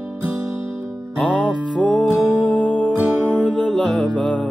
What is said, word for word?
all for the love of